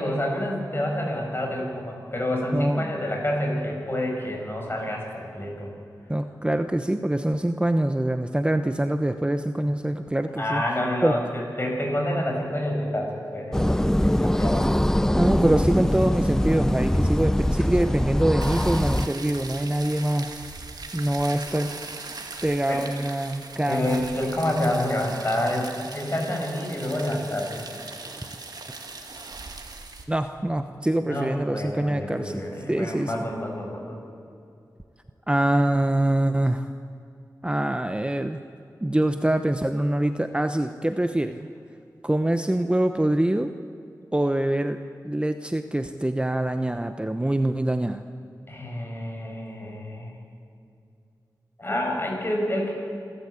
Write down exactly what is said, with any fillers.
O sea, al menos te vas a levantar del coma, pero son cinco No, años de la cárcel que puede que no salgas completo. no, claro que sí, porque son cinco años, o sea, me están garantizando que después de cinco años salgo, claro que sí. Ah, no, Pero, no, te, te, te condenan a cinco años de cárcel, pero no, pero sigo en todos mis sentidos, ahí que sigo, dep- sigue dependiendo de mí permanecer vivo, no hay nadie más, no va a estar pegado en una cama. el, el cómo te vas a levantar, es, es tan difícil luego levantarte. No, no, sigo prefiriendo No, los cinco años de bueno, cárcel. Sí, bueno, sí, sí. vamos, vamos, vamos. Ah, a ver, yo estaba pensando en ahorita, ah, sí, ¿qué prefiere? ¿Comerse un huevo podrido o beber leche que esté ya dañada, pero muy, muy dañada? Eh... Ah, hay que, hay que